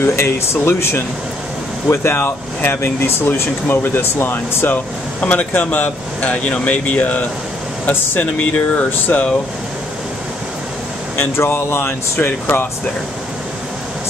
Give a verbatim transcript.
a solution without having the solution come over this line. So I'm going to come up, uh, you know, maybe a, a centimeter or so, and draw a line straight across there.